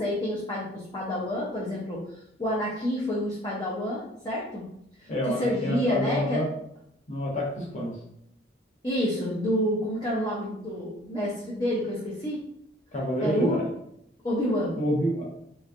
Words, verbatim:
Aí tem os, os Padawan, por exemplo, o Anakin foi um Padawan, certo? É, que servia, né? Que... no Ataque dos Clones. Isso, do... como que era o nome do mestre dele que eu esqueci? Cavaleiro Jedi. Obi-Wan. Obi-Wan.